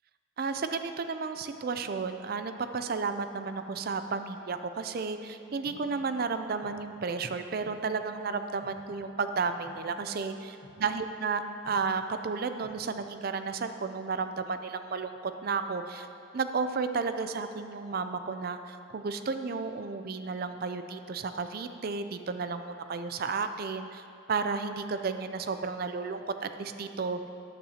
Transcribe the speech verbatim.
Ah, sa ganito namang sitwasyon, ah, nagpapasalamat naman ako sa pamilya ko kasi hindi ko naman naramdaman yung pressure pero talagang naramdaman ko yung pagdamay nila kasi dahil nga, ah, katulad nun sa naging karanasan ko nung naramdaman nilang malungkot na ako, nag-offer talaga sa'kin yung mama ko na, "Kung gusto niyo umuwi na lang kayo dito sa Cavite, dito na lang muna kayo sa akin para hindi ka ganyan na sobrang nalulungkot at least dito